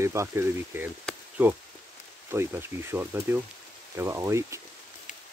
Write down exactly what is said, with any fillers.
back at the weekend. So, if you like this wee short video, give it a like,